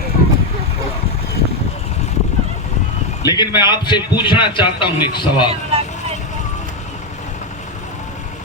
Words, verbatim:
लेकिन मैं आपसे पूछना चाहता हूं एक सवाल।